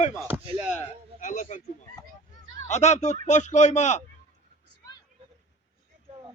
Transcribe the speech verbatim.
Koyma. Hele. Allah sen çuma. Adam tut, boş koyma.